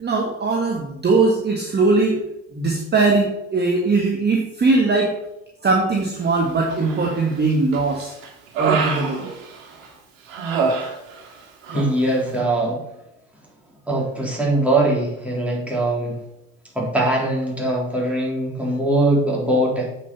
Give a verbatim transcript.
Now all of those it's slowly despairing. eh, it, it feel like something small but important being lost. What do you think about Yes, uh, a present body, uh, like um, a parent uh, worrying more about